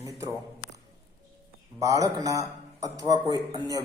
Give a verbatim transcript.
મિત્રો, બાળકના અથવા કોઈ અન્ય